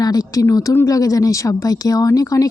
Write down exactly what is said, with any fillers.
আরেকটি নতুন ব্লগে জানাই সবাইকে অনেক অনেক